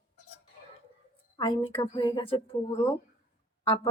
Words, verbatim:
Eye makeup হয়ে গেছে পুরো। আপাতত